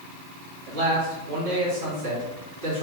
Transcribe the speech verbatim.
At last, one day at sunset,